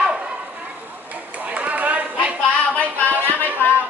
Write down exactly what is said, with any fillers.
ไม่ฟาวไม่ฟาวนะไม่ฟาว